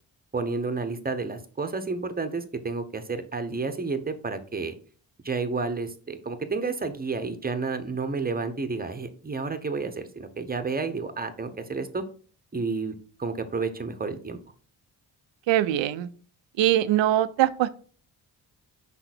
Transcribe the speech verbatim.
poniendo una lista de las cosas importantes que tengo que hacer al día siguiente para que ya igual, este, como que tenga esa guía y ya na no me levante y diga: "Eh, ¿y ahora qué voy a hacer?", sino que ya vea y digo: "Ah, tengo que hacer esto", y como que aproveche mejor el tiempo. Qué bien. ¿Y no te has puesto